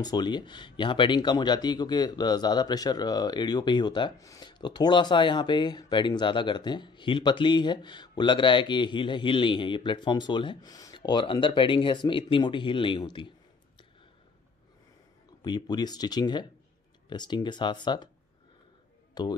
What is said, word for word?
सोलिए। यहाँ पैडिंग कम हो जाती है क्योंकि ज़्यादा प्रेशर एडियो पे ही होता है, तो थोड़ा सा यहाँ पे पैडिंग ज़्यादा करते हैं। हील पतली ही है, वो लग रहा है कि ये हील है, हील नहीं है, ये प्लेटफॉर्म सोल है और अंदर पैडिंग है, इसमें इतनी मोटी हील नहीं होती। तो ये पूरी स्टिचिंग है पेस्टिंग के साथ साथ। तो